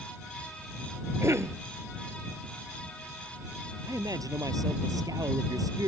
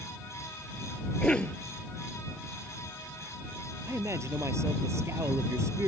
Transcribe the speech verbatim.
I imagine to myself the scour of your spirit